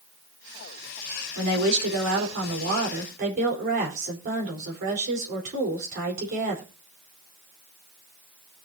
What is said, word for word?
When they wished to go out upon the water, they built rafts of bundles of rushes or tools tied together.